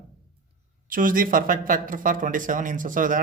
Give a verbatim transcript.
choose the perfect factor for twenty-seven inches. So that